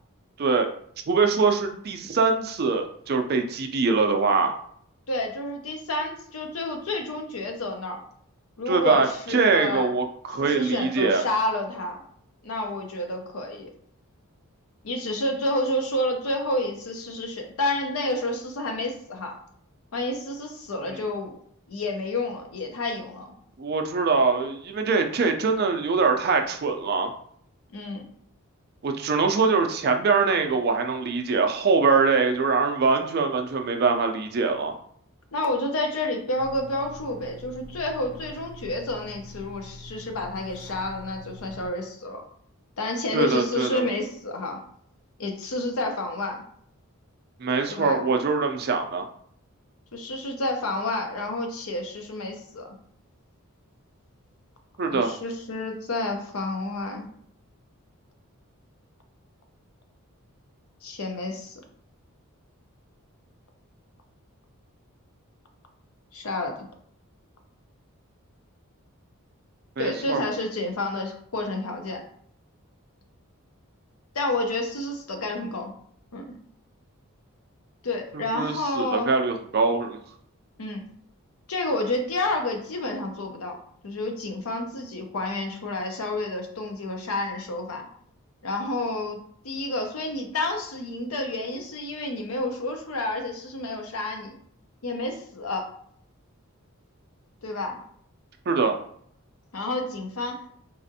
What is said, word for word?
对，除非说是第三次就是被击毙了的话，对，就是第三次，就是最后最终抉择那儿，对吧？这个我可以理解。杀了他，那我觉得可以。你只是最后就说了最后一次思思选，当然那个时候思思还没死哈，万一思思死了就也没用了，也太赢了。我知道，因为这这真的有点太蠢了。嗯。我只能说就是前边那个我还能理解，后边这个就让人完全完全没办法理解了。那我就在这里标个标注呗，就是最后最终抉择那次，如果诗诗把他给杀了，那就算小蕊死了。当然前提是思思没死哈，也思思在房外。没错，我就是这么想的。就诗诗在房外，然后且诗诗没死。是的。诗诗在房外。且没死，杀了他。对，这才是警方的获胜条件。但我觉得思思死的概率很高，嗯。对，然后。死的概率很高是吗？嗯，这个我觉得第二个基本上做不到，就是由警方自己还原出来肖瑞的动机和杀人手法。然后第一个，所以你当时赢的原因是因为你没有说出来，而且诗诗没有杀你，也没死，对吧？是的。然后警方